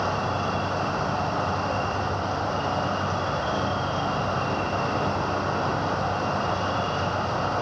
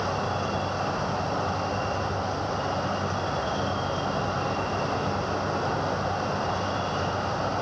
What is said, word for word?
(no speech)